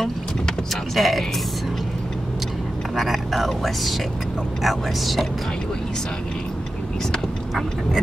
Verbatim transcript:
Sounds that's I'm not an out west chick. Out west chick. Nah, you an east side, man. You east side. I'm,